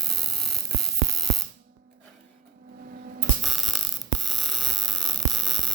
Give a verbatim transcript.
(no speech)